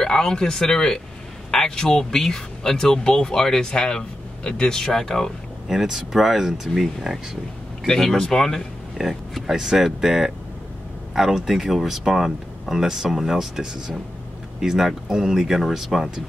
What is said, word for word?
I don't consider it actual beef until both artists have a diss track out. And it's surprising to me, actually. That he remember, responded? Yeah. I said that I don't think he'll respond unless someone else disses him. He's not only gonna respond to